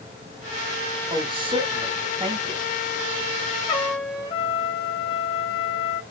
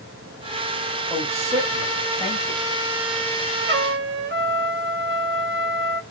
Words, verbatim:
Oh, certainly. Thank you.